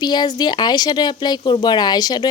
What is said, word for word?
পেঁয়াজ দিয়ে eye shadow apply করবো। আর আই শ্যাডো